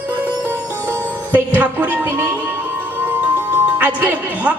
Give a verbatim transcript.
তাই ঠাকুরই তিনি আজকের ভক্ত